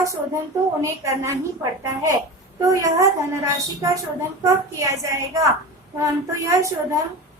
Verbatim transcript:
शोधन तो उन्हें करना ही पड़ता है। तो यह धनराशि का शोधन कब किया जाएगा? तो यह शोधन